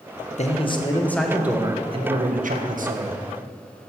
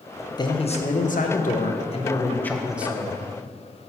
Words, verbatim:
Then he slid inside the door and ordered a chocolate soda.